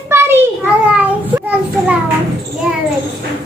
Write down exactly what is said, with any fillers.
Buddy. Hi guys.